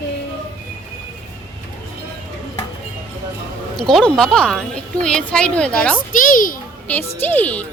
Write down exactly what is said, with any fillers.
গরম বাবা, একটু এ সাইড হয়ে দাঁড়াও। Tasty tasty